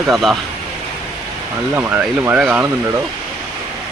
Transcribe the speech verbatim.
കഥ നല്ല മഴ, ഇതിൽ മഴ കാണുന്നുണ്ടോ?